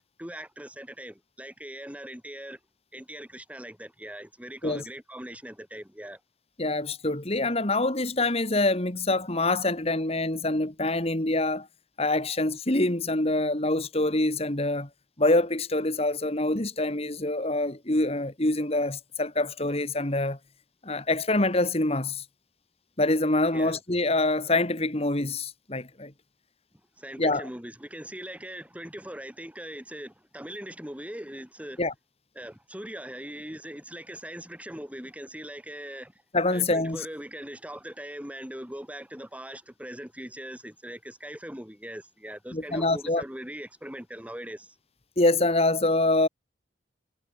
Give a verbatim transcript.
two actors at a time, like A N R, N T R, N T R Krishna, like that. Yeah, it's very co- Yes. great combination at the time. Yeah, Yeah, absolutely. And now this time is a mix of mass entertainments and pan India actions, films, and uh, love stories and uh, biopic stories. Also, now this time is uh, uh, u- uh, using the self help stories and uh, uh, experimental cinemas. That is the mo- yeah. mostly uh, scientific movies, like right. Science Yeah, fiction movies. We can see like a twenty-four. I think uh, it's a Tamil industry movie. It's uh, yeah. uh, Surya. He is- It's like a science fiction movie. We can see like a, Seven uh twenty-four. Sense. uh, We can stop the time and uh, go back to the past, present, futures. It's like a sci-fi movie. Yes, yeah. Those kind And of movies also are very experimental nowadays. yes, and also